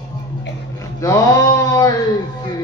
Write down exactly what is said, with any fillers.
Jay Shri